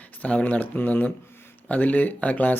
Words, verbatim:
സ്ഥാപനം നടത്തുന്നതെന്നും അതിൽ ആ ക്ലാസ്